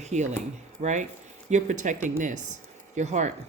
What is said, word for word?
healing, right? You're protecting this, your heart.